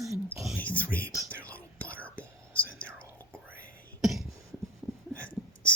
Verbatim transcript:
Only three, but they're little butter balls, and they're all gray.